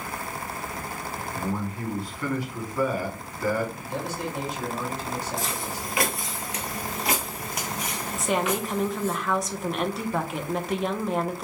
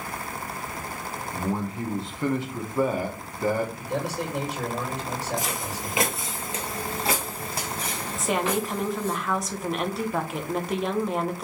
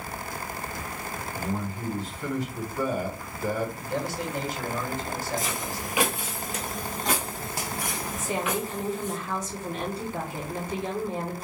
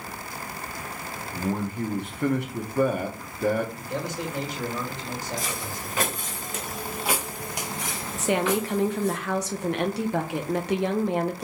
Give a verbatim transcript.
And when he was finished with that, Dad... Devastate nature in order to accept it. Sammy, coming from the house with an empty bucket, met the young man at the